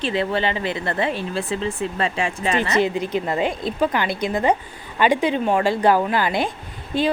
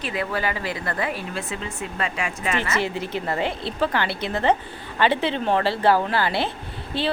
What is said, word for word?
ഇതേപോലെയാണ് വരുന്നത്. Invisible zip attached ആണ് ചെയ്തിരിക്കുന്നത്. ഇപ്പോൾ കാണിക്കുന്നത് അടുത്തൊരു മോഡൽ ഗൗൺ ആണ്. ഈ